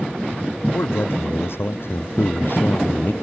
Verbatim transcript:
Pois, exatamente, salak senin. Buyurun, devam edelim.